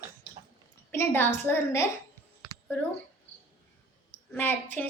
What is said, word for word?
പിന്നെ ഡാസ്ലറിൻ്റെ ഒരു മാറ്റ് ഫിനിഷ്